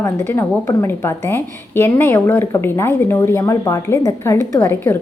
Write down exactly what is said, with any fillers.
வந்துட்டு நான் ஓப்பன் பண்ணி பார்த்தேன். எண்ணெய் எவ்வளோ இருக்குது அப்படின்னா இது நூறு எம்எல் பாட்டில் இந்த கழுத்து வரைக்கும் இருக்குது.